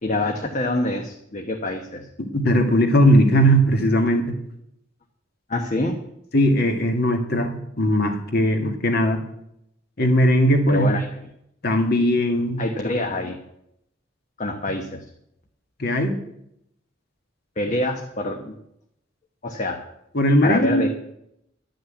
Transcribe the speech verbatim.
¿Y la bachata de dónde es? ¿De qué países? de República Dominicana, precisamente. ¿Ah, sí? Sí, eh, es nuestra, más que, más que nada. El merengue, pues, Pero bueno, hay, también, hay peleas ahí con los países. ¿qué hay? Peleas por, o sea, Por el para ver merengue. de,